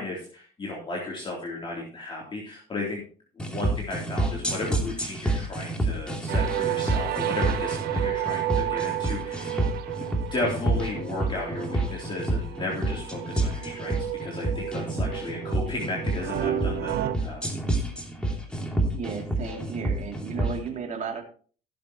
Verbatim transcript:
if you don't like yourself or you're not even happy. But I think one thing I found is whatever routine you're trying to set for yourself, or whatever discipline you're trying to get into, definitely work out your weaknesses and never just focus on your strengths, because I think that's actually a coping mechanism. I've done that in the past. Yeah, same here. And you know what? You made a lot of